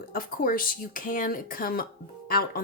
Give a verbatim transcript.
Of course, you can come out on